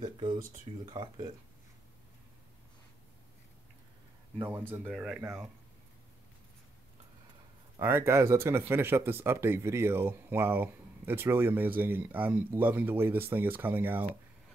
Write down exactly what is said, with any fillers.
that goes to the cockpit. No one's in there right now. Alright guys, that's going to finish up this update video. Wow, it's really amazing. I'm loving the way this thing is coming out.